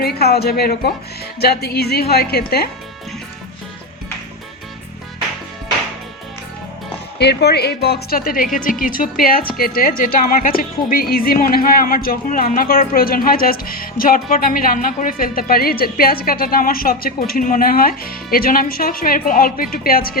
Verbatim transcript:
খাওয়া যাবে এরকম, যাতে ইজি হয় খেতে। এরপর এই বক্সটাতে রেখেছি কিছু পেঁয়াজ কেটে, যেটা আমার কাছে খুবই ইজি মনে হয়। আমার যখন রান্না করার প্রয়োজন হয় জাস্ট ঝটপট আমি রান্না করে ফেলতে পারি। পেঁয়াজ কাটাটা আমার সবচেয়ে কঠিন মনে হয়, এজন্য আমি সবসময় এরকম অল্প একটু পেঁয়াজ